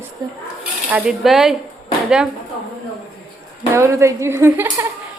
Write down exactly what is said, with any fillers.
આદિતભાઈ madam નવરું થઈ ગયું